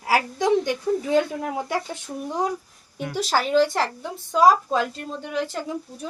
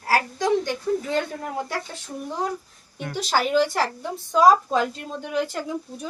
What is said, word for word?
একদম দেখুন ডুয়েল টোনের মধ্যে একটা সুন্দর কিন্তু শাড়ি রয়েছে, একদম সফট কোয়ালিটির মধ্যে রয়েছে, একদম পুজো